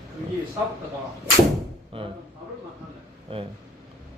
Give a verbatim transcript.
그게 싸웠다가 응. 바로 나타나네. 예.